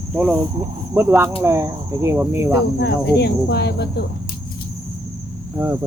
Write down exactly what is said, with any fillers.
โตเราเบิดวังแหละแต่ที่ว่ามีวังเราหุ่มหุ่มเออ